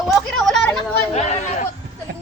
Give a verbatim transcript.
Okay na, wala na nakuha.